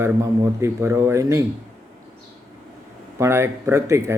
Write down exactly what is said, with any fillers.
ઘરમાં મોતી પરોવાય નહીં, પણ આ એક પ્રતિક